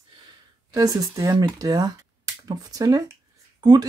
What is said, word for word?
Das ist der mit der Knopfzelle. Gut